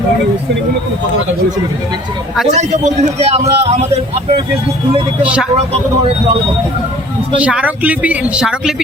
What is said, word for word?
স্মারকলিপি স্মারকলিপি